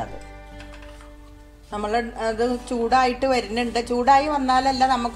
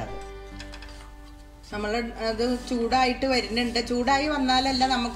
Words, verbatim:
നമ്മൾ അത് ചൂടായിട്ട് വരുന്നുണ്ട്. ചൂടായി വന്നാലല്ല നമുക്ക്